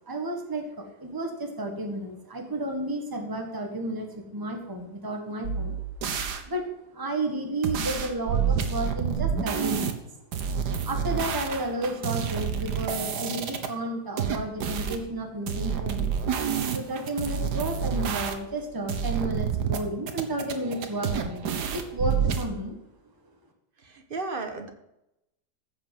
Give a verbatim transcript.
I was like, uh, it was just thirty minutes. I could only survive thirty minutes with my phone, without my phone. But I really did a lot of work in just thirty minutes. After that, I will allow a short break because I really can't uh, avoid the temptation of using phone. So thirty minutes work and uh, just uh, ten minutes coding and thirty minutes work again. It worked for me. Yeah,